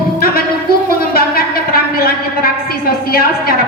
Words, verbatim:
Mendukung mengembangkan keterampilan interaksi sosial secara